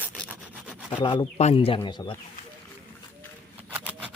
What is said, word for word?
terlalu panjang ya sobat.